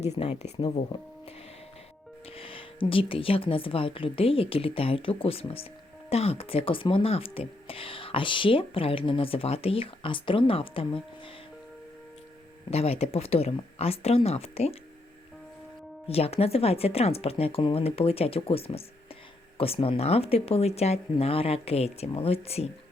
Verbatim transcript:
Дізнаєтесь нового. Діти, як називають людей, які літають у космос? Так, це космонавти. А ще правильно називати їх астронавтами. Давайте повторимо. Астронавти. Як називається транспорт, на якому вони полетять у космос? Космонавти полетять на ракеті. Молодці.